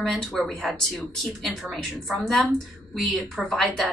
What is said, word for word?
where we had to keep information from them. We provide that